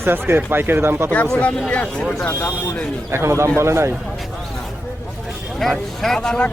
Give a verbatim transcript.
আজকে পাইকারি দাম কত বলছে? এখনো দাম বলে নাই।